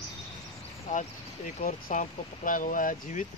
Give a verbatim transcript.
आज एक और सांप को पकड़ा हुआ है जीवित।